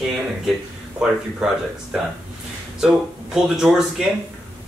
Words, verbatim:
can and get quite a few projects done. So pull the drawers again.